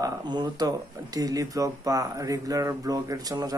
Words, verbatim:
মূলত daily blog বা regular ব্লগের জন্য